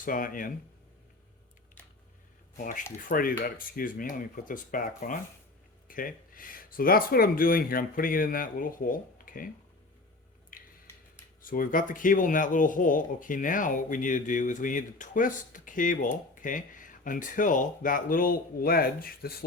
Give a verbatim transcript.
uh, in. Well, actually, before I do that, excuse me, let me put this back on. Okay, so that's what I'm doing here. I'm putting it in that little hole. Okay, so we've got the cable in that little hole. Okay, now what we need to do is we need to twist the cable, okay, until that little ledge, this